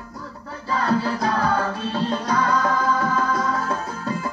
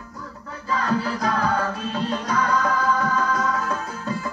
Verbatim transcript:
(no speech)